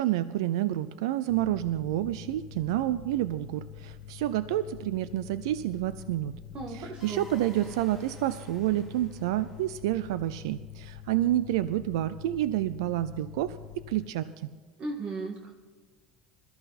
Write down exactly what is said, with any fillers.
Тушеная куриная грудка, замороженные овощи, кинау или булгур. Все готовится примерно за десять-двадцать минут. О, еще подойдет салат из фасоли, тунца и свежих овощей. Они не требуют варки и дают баланс белков и клетчатки. Угу.